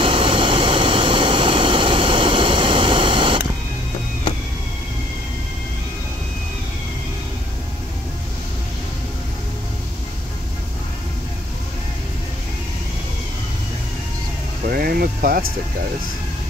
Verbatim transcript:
Playing with plastic, guys.